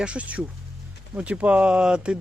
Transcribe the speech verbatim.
Я щось чув. Ну, типа, ти